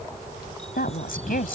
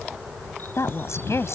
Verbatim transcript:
That was a hiss.